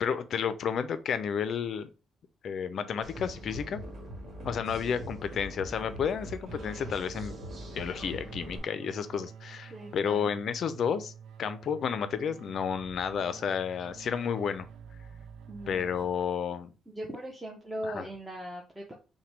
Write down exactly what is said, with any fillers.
Pero te lo prometo que a nivel eh, matemáticas y física, o sea, no había competencia. O sea, me pueden hacer competencia tal vez en biología, química y esas cosas. Sí. Pero en esos dos campos, bueno, materias, no, nada. O sea, sí era muy bueno. Pero... Yo, por ejemplo, Ajá. en la prepa